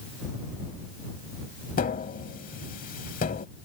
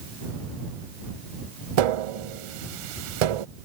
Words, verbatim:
(no speech)